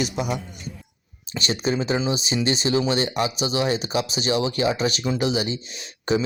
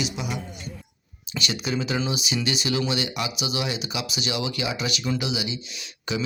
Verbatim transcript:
पहा शेतकरी मित्रांनो, सिंधी सिलोमध्ये आजचा जो आहे तर कापसाची आवक ही अठराशे क्विंटल झाली. कमी